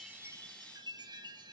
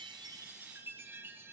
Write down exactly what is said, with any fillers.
(no speech)